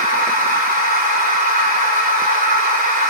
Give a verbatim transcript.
(no speech)